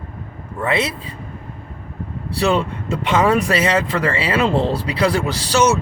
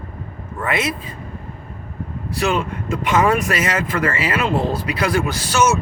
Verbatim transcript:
right? So the ponds they had for their animals, because it was so